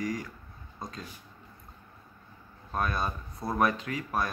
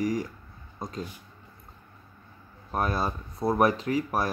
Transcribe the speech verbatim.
okay, pi r four by three pi